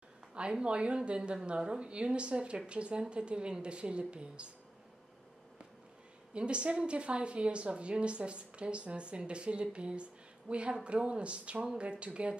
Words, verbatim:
I'm Oyun Dendernaro, UNICEF representative in the Philippines. In the seventy-five years of UNICEF's presence in the Philippines, we have grown stronger together.